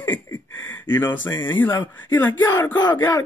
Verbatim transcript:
You know what I'm saying? He like, he like, get out of the car, get out of the car.